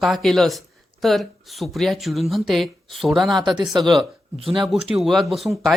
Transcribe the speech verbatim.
का केलंस? तर सुप्रिया चिडून म्हणते, सोडा ना आता ते सगळं, जुन्या गोष्टी उगाच बसून काय